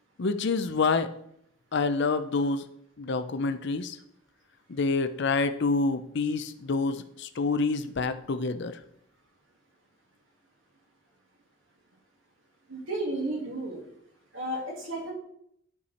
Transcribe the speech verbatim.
which is why I love those documentaries. They try to piece those stories back together. They really do. Uh, it's like a